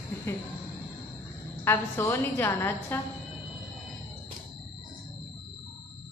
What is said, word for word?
अब सो नहीं जाना। अच्छा